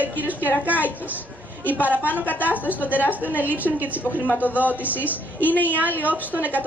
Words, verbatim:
κύριος Πιερακάκης. Η παραπάνω κατάσταση των τεράστιων ελλείψεων και της υποχρηματοδότησης είναι η άλλη όψη των εκατομμυρίων